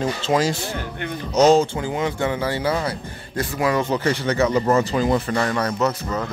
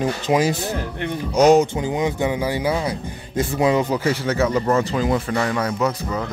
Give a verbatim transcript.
twenties? Yeah, it was. Oh, twenty-ones down to ninety-nine. This is one of those locations that got LeBron twenty-ones for ninety-nine bucks, bro.